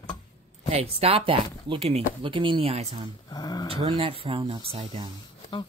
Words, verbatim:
Hey, stop that. Look at me. Look at me in the eyes, hon. Uh, Turn that frown upside down. Okay.